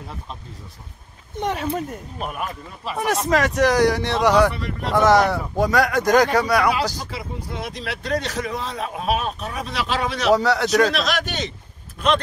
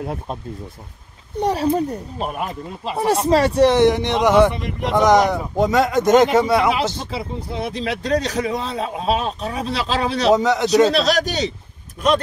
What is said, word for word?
هاد القبيزه الله يرحم والديه والله العظيم انا طلعت انا سمعت يعني راه راه وما ادراك ما عقش فكر كنت غادي مع الدراري خلعوها قربنا قربنا وما ادراك غادي غادي